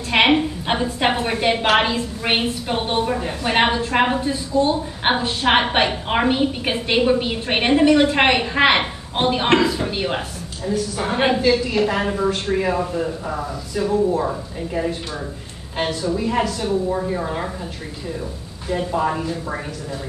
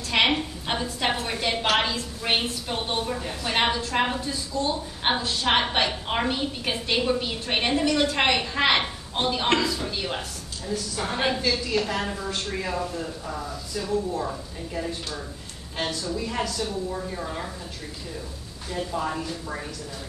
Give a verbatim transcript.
ten, I would step over dead bodies, brains spilled over. Yes. When I would travel to school, I was shot by Army because they were being trained, and the military had all the arms from the U S And this is the one hundred fiftieth anniversary of the uh, Civil War in Gettysburg. And so we had Civil War here in our country too. Dead bodies and brains and everything.